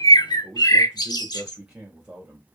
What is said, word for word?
But we have to do the best we can without him.